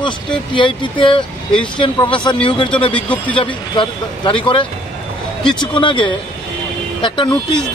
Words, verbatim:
পোস্টে টিআইটিতে assistant professor নিয়োগের জন্য বিজ্ঞপ্তি জারি করে কিছুক্ষণ আগে একটা নোটিশ